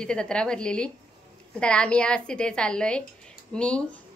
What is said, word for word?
तिथे जत्रा भरलेली, तर आम्ही आज तिथे चाललोय. मी